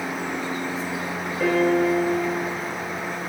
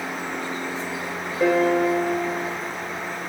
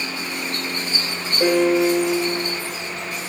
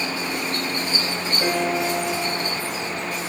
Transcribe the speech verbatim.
(no speech)